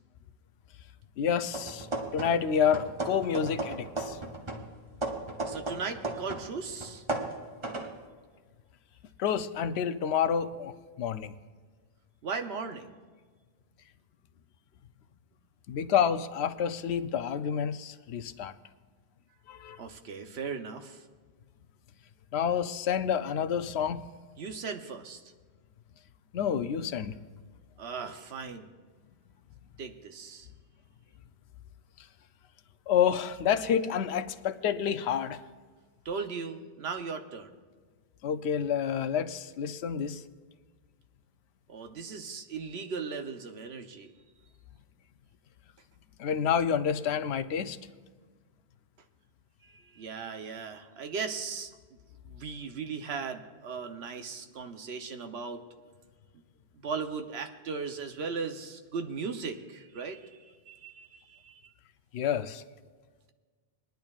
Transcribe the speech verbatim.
Yes, tonight we are co music addicts. So tonight we call truce. Truce until tomorrow morning. Why morning? Because after sleep the arguments restart. Okay, fair enough. Now send another song. You send first. No, you send. Ah, fine. Take this. Oh, that's hit unexpectedly hard. Told you, now your turn. Okay, le- let's listen this. Oh, this is illegal levels of energy. And now you understand my taste. Yeah, yeah. I guess we really had a nice conversation about Bollywood actors as well as good music, right? Yes.